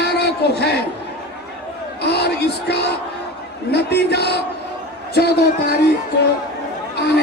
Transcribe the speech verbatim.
को है और इसका नतीजा चौदह तारीख को आने